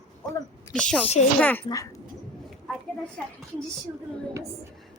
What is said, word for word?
Oğlum bir şey oldu. Şey Arkadaşlar ikinci çılgınlığımız.